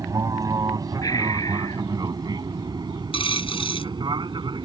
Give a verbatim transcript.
Oh, zes euro voor het gelopen. Dus we waren